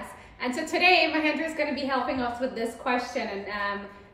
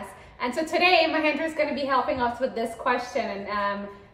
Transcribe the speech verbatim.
And so today, Mahendra is going to be helping us with this question. And um,